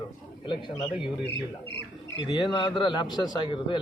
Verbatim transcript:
Election ಆದಾಗ ಇವರು ಇರಲಿಲ್ಲ. ಇದೇನಾದರೂ ಲ್ಯಾಪ್ಸಸ್ ಆಗಿರೋದು